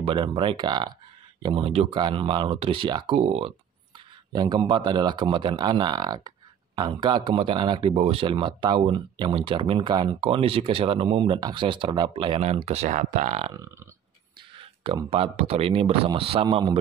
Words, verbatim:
badan mereka yang menunjukkan malnutrisi akut. Yang keempat adalah kematian anak. Angka kematian anak di bawah usia lima tahun yang mencerminkan kondisi kesehatan umum dan akses terhadap layanan kesehatan. Keempat faktor ini bersama-sama memberi